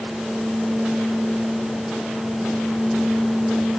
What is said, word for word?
(no speech)